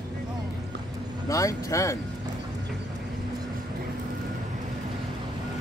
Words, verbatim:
nine ten.